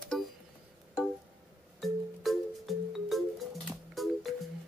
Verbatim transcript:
(no speech)